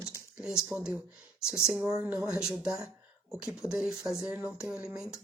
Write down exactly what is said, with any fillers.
Ele respondeu: se o Senhor não ajudar, o que poderei fazer? Não tenho alimento